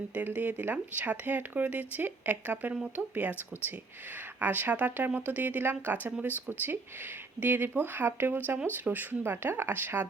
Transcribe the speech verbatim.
তেল দিয়ে দিলাম, সাথে অ্যাড করে দিচ্ছি এক কাপের মতো পেঁয়াজ কুচি, আর সাত আটটার মতো দিয়ে দিলাম কাঁচামরিচ কুচি, দিয়ে দিব হাফ টেবিল চামচ রসুন বাটা, আর স্বাদ